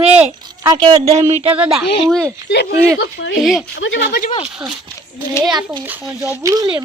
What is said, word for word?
એ આ કે દસ મીટર તો ડાકુ હે લે પડી લે અબો જબો અબો જબો લે આ તો જોબલું લે